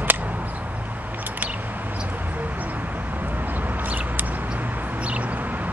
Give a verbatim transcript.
(no speech)